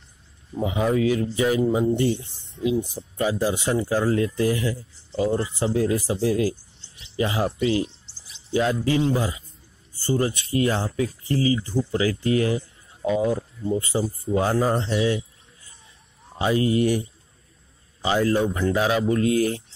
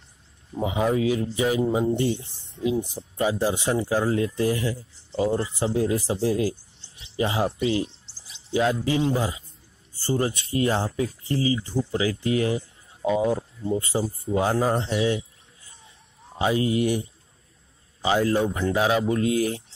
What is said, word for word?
महावीर जैन मंदिर, इन सब का दर्शन कर लेते हैं और सवेरे सवेरे यहाँ पे या दिन भर सूरज की यहाँ पे खिली धूप रहती है और मौसम सुहाना है। आइए, आई लव भंडारा बोलिए।